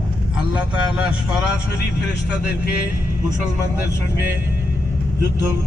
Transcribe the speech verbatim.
আল্লাহ তাআলা সরাসরি ফেরেশতাদেরকে মুসলমানদের সঙ্গে যুদ্ধ